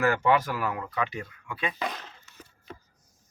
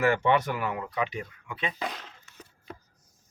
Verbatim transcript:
இந்த பார்சல் நான் உங்களுக்கு காட்டிடுறேன். ஓகே,